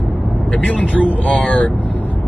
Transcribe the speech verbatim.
Emil and Drew are